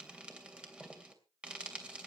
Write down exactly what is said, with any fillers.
(no speech)